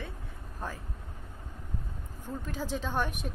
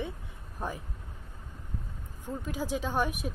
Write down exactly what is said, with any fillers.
হয় ফুল পিঠা যেটা হয় সেটা